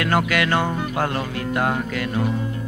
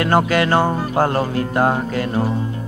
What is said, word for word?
Que no, que no, palomita, que no.